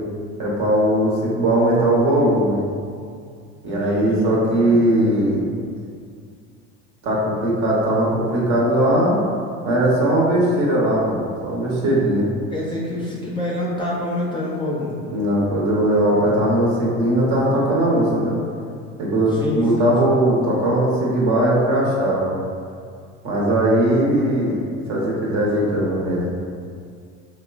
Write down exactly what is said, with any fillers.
É pra o cinco bar aumentar o volume. E aí, só que tá complicado, tava complicado lá. Era só uma besteira lá, mano. Só uma besteirinha. Quer dizer que o Sick Baiano não tava aumentando o volume. Não, quando eu aumentava no cinco eu tava tocando a música, né? Aí quando eu Sim, sim, botava, sim. o- tocava no cinco bar, eu crachava. Mas aí, fazia que tá ajeitando mesmo.